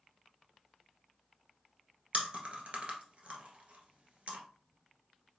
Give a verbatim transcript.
(no speech)